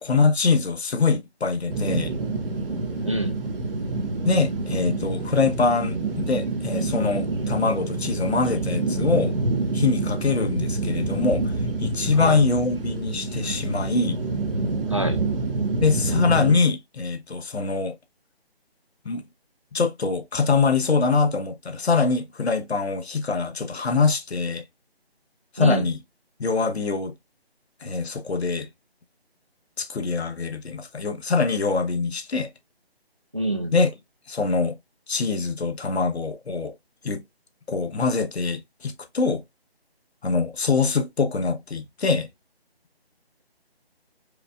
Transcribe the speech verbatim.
粉チーズをすごいいっぱい入れて、うん。で、えっと、フライパンで、えーその卵とチーズを混ぜたやつを火にかけるんですけれども、一は番弱火にしてしまい、い。はい。で、さらに、えっと、その、んちょっと固まりそうだなと思ったら、さらにフライパンを火からちょっと離して、さうん。らに弱火を、えーそこで作り上げると言いますか、よ、さらに弱火にして、うん。で、そのチーズと卵をゆこう混ぜていくと、あの、ソースっぽくなっていって、